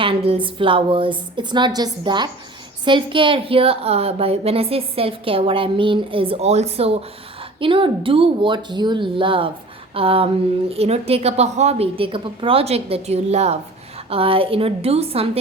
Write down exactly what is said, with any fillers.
candles, flowers. It's not just that. Self-care here, uh, by when I say self-care, what I mean is also, you know, do what you love. Um, you know, take up a hobby, take up a project that you love. Uh, you know, do something